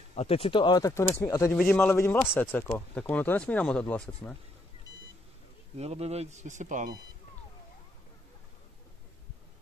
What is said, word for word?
A teď si to, ale tak to nesmí, a teď vidím, ale vidím vlasec, jako. Tak ono to nesmí namotat vlasec, ne? Mělo by být vysypáno.